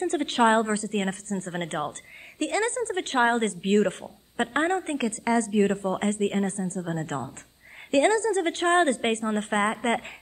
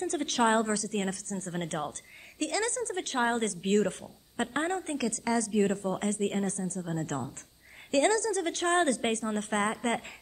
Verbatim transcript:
innocence of a child versus the innocence of an adult. The innocence of a child is beautiful, but I don't think it's as beautiful as the innocence of an adult. The innocence of a child is based on the fact that